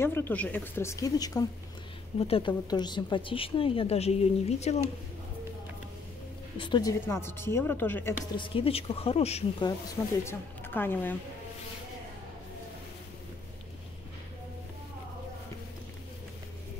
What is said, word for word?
евро, тоже экстра скидочка. Вот это вот тоже симпатичная, я даже ее не видела. сто девятнадцать евро, тоже экстра скидочка, хорошенькая, посмотрите, тканевая.